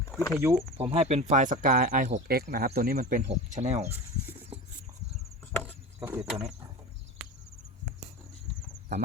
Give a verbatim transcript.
วิทยุผมให้เป็นไฟล์ สกาย ไอ หก เอ็กซ์ นะครับตัวนี้มันเป็นหก Channel ก็คือตัวนี้